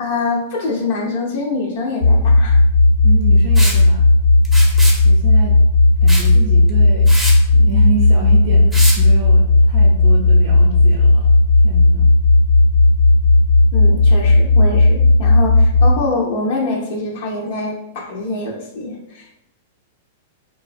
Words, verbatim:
呃，不只是男生，其实女生也在打。嗯，女生也在打。我现在感觉自己对年龄小一点没有太多的了解了，天呐。嗯，确实，我也是。然后包括我妹妹，其实她也在打这些游戏。